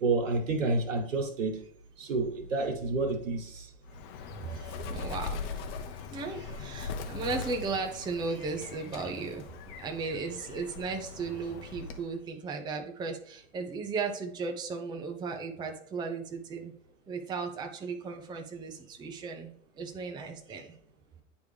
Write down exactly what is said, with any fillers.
but I think I adjusted. So that it is what it is. Wow. Mm. I'm honestly glad to know this about you. I mean, it's it's nice to know people who think like that because it's easier to judge someone over a particular little thing without actually confronting the situation. It's not a nice thing.